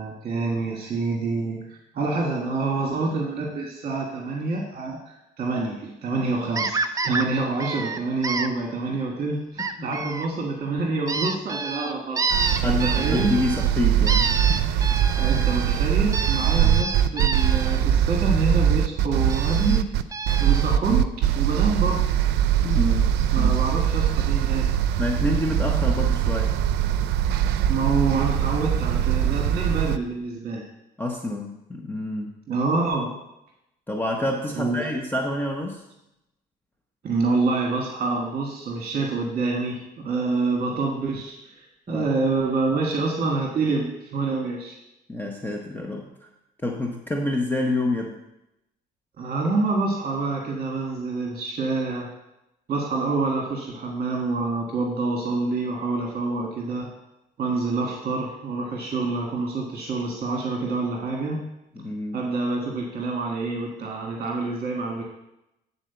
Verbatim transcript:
كام يا سيدي؟ على حسب، هو ظبط المنبه الساعة تمانية تمانية تمانية وخمسة تمانية وعشرة تمانية وربع تمانية وتلت لحد ما نوصل لتمانية ونص عشان أعرف أصحى. أنت تديني صحيح يعني. أنت متخيل؟ معايا ناس في السكن هنا بيصحوا قبلي وبيصحوني وبنام برضه. ما بعرفش أصحى دي نهائي. ما اتنين دي متأخر برضه شوية. ما هو أنا اتعودت على كده، ده اتنين بدري بالنسبة لي. أصلا. امم اه طب وبعد كده بتصحى و- تلاقي الساعة تمانية ونص؟ والله بصحى بص مش شايف قدامي، أه بطبش، أه ببقى ماشي أصلا هتقلب وأنا ماشي. يا ساتر يا رب. طب كنت بتكمل ازاي اليوم يا ابني؟ أنا لما بصحى بقى كده بنزل الشارع، بصحى الأول أخش الحمام وأتوضى وأصلي وأحاول أفوق كده وأنزل أفطر وأروح الشغل، أكون وصلت الشغل الساعة عشرة كده ولا حاجة. مم. أبدأ بقى أشوف الكلام على إيه وهنتعامل إزاي مع